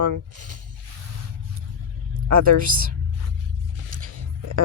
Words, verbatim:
others